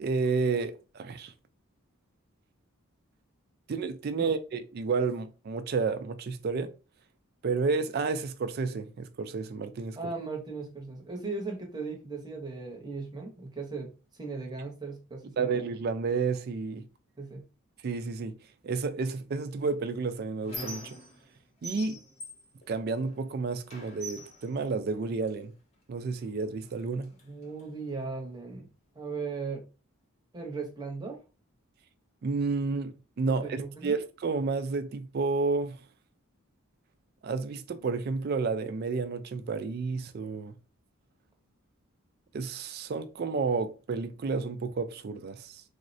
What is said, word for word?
Eh, a ver, tiene, tiene eh, igual mu- mucha, mucha historia, pero es, ah, es Scorsese, Scorsese, Martín Ah, Scorsese. Martin Scorsese. Eh, Sí, es el que te di- decía de Irishman, el que hace cine de gángsters, La del asesinatos. irlandés y... Sí, sí. Sí, sí, sí. Esa, ese, ese tipo de películas también me gustan mucho. Y cambiando un poco más como de tema, las de Woody Allen. No sé si has visto alguna. Woody Allen. A ver, ¿El Resplandor? Mm, no, ¿De esto ya Joker? es como más de tipo... ¿Has visto, por ejemplo, la de Medianoche en París? O... es- son como películas un poco absurdas.